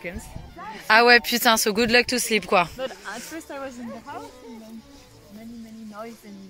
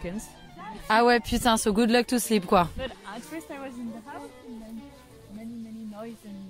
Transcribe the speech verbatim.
Ah ouais, putain, so good luck to sleep, quoi. But at first I was in the house and then many, many noise and